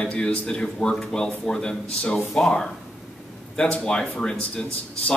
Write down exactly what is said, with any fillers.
ideas that have worked well for them so far. That's why, for instance,